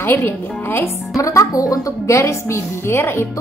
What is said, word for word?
air ya guys. Menurut aku untuk garis bibir itu